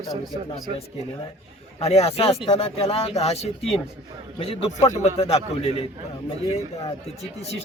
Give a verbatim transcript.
अभ्यास केलेला आहे आणि असं असताना त्याला दहाशे तीन म्हणजे दुप्पट मतं दाखवलेली आहेत. म्हणजे त्याची ती